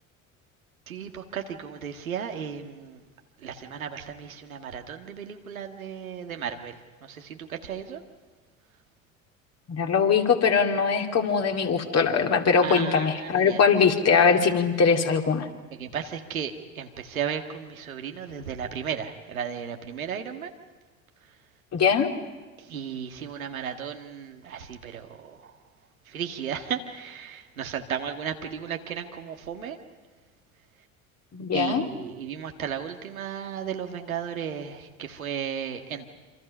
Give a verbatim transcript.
Sí, pues Katy, como te decía, eh, la semana pasada me hice una maratón de películas de, de Marvel. No sé si tú cachas eso. Ya lo ubico, pero no es como de mi gusto, la verdad. Pero cuéntame, Ah, a ver ya. cuál viste, a ver si me interesa alguna. Lo que pasa es que empecé a ver con mi sobrino desde la primera, la de la primera Iron Man, ¿Ya? y hicimos una maratón así, pero frígida. Nos saltamos algunas películas que eran como fome ¿Ya? y, y vimos hasta la última de los Vengadores, que fue en